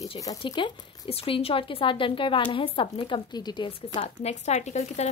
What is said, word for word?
कीजिएगा, ठीक है। स्क्रीनशॉट के साथ डन करवाना है सबने कंप्लीट डिटेल्स के साथ। नेक्स्ट आर्टिकल की तरफ